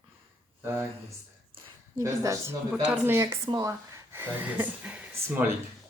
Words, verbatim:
Tak jest. Nie widać, bo czarny jak smoła. Tak jest. Smolik.